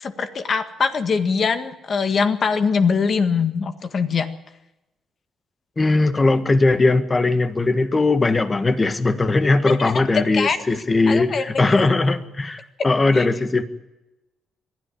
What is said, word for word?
Seperti apa kejadian, eee, yang paling nyebelin waktu kerja? Mmm, kalau kejadian paling nyebelin itu banyak banget ya sebetulnya, terutama Banyak dari kan? Aku sisi pengen denger. heeh, dari sisi